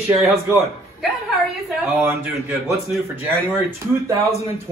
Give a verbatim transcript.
Sherry, how's it going? Good, how are you, Seth? Oh, I'm doing good. What's new for January two thousand twenty?